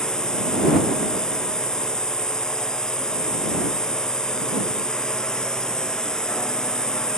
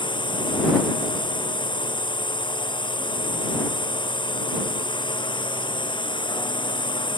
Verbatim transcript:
(no speech)